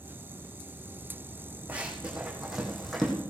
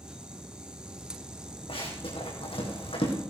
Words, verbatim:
(no speech)